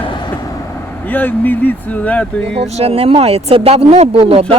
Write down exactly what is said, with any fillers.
Я в міліцію, да, то його вже немає. Це давно було, так? Да?